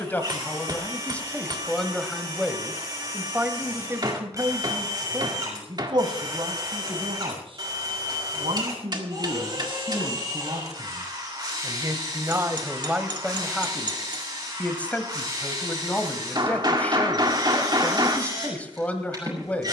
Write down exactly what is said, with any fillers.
Duffy, however, had his taste for underhand ways, and finding that they were comparatively expensive, he forced the glass into their house. One human being seemed to love him, and he had denied her life and happiness. He had sentenced her to ignominy and death of shame, but with his taste for underhand ways,